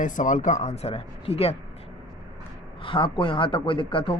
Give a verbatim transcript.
इस सवाल का आंसर है। ठीक है, आपको यहाँ तक कोई दिक्कत हो